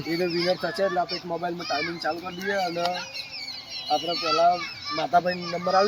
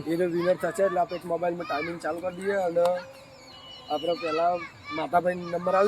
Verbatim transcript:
એને વિનર થશે એટલે આપણે એક મોબાઈલમાં ટાઈમિંગ ચાલુ કરી દઈએ અને આપણે પહેલાં માતાભાઈ નંબર આવી